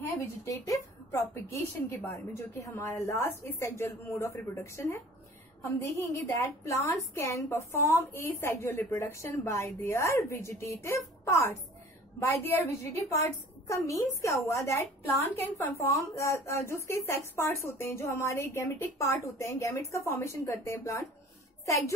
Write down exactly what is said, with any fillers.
है vegetative propagation के बारे में, जो कि हमारा last asexual mode of reproduction है। हम देखेंगे that plants can perform asexual reproduction by there vegetative parts. Bye there vegetative parts का मीन्स क्या हुआ, दैट प्लांट कैन परफॉर्म, जो उसके सेक्स पार्ट्स होते हैं, जो हमारे गैमेटिक पार्ट होते हैं, गैमेट्स का फॉर्मेशन करते हैं प्लांट,